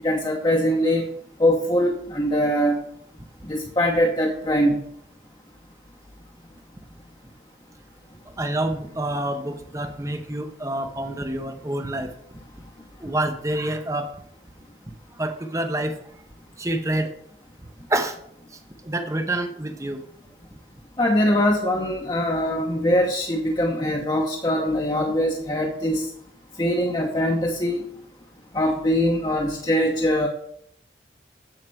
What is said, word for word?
and surprisingly hopeful and uh, despite at that prime. I love uh, books that make you uh, ponder your own life. Was there a, a particular life she read that returned with you? Uh, there was one um, where she became a rock star, and I always had this feeling, a fantasy of being on stage. Uh,